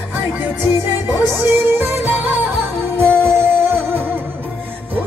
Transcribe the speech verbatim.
爱着一个无心的人。